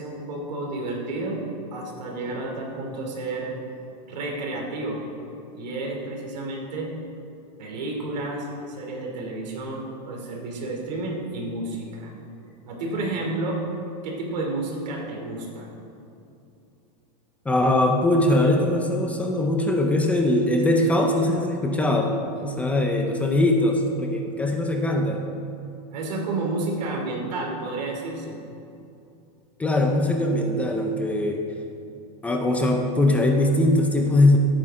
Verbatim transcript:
un poco divertido hasta llegar a tal punto de ser recreativo. Y es precisamente películas, series de televisión o de servicio de streaming y música. A ti, por ejemplo, ¿qué tipo de música te gusta? Ah, pucha, ahorita me está gustando mucho lo que es el, el Tech House, no sé si has escuchado, o sea, de los soniditos, porque casi no se canta. Eso es como música ambiental, podría decirse. Claro, música ambiental, aunque, ah, o sea, pucha, hay distintos tipos de